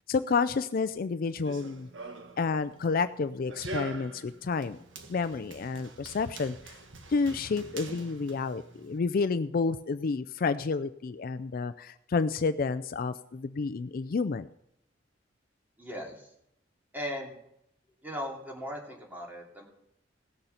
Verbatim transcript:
So consciousness individually and collectively experiments with time, memory, and perception to shape the reality, revealing both the fragility and the transcendence of the being a human. Yes. And, you know, the more I think about it, the